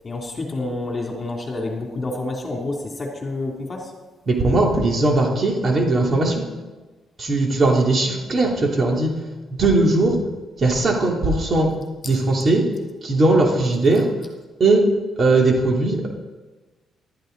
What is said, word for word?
Et ensuite, on, les, on enchaîne avec beaucoup d'informations. En gros, c'est ça que tu veux qu'on fasse? Mais pour moi, on peut les embarquer avec de l'information. Tu, tu leur dis des chiffres clairs, tu, vois, tu leur dis, de nos jours, il y a cinquante pour cent des Français qui, dans leur frigidaire, ont euh, des produits